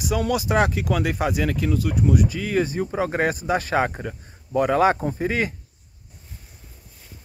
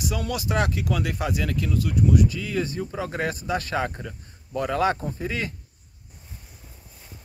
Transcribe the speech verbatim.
Vou mostrar aqui quando andei fazendo aqui nos últimos dias e o progresso da chácara. Bora lá conferir?